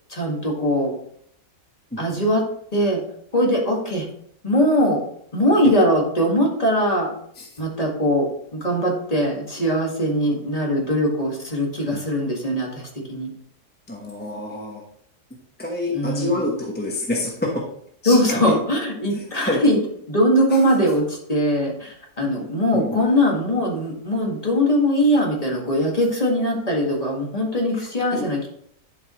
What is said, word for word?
ちゃんとこう、味わって、これでオッケー、もう、もういいだろうって思ったら、またこう、頑張って幸せになる努力をする気がするんですよね、私的に。ああ、一回味わうってことですね、その、そうそう。一回、どん底まで落ちて、あの、もうこんなん、もう、もうどうでもいいや、みたいな、こう、やけくそになったりとか、もう本当に不幸せな